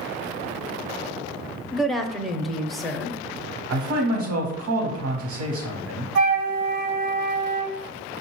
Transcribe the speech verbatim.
Good afternoon to you, sir. I find myself called upon to say something.